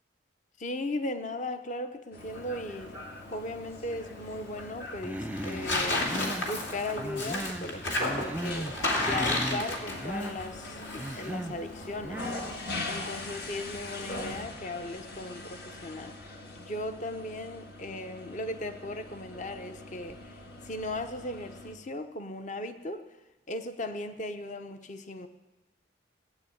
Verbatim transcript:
Sí, de nada, claro que te entiendo y obviamente es muy bueno este, buscar ayuda psicológica porque ya estar con todas las, las adicciones. Entonces sí es muy buena idea que hables con un profesional. Yo también eh, lo que te puedo recomendar es que si no haces ejercicio como un hábito, eso también te ayuda muchísimo.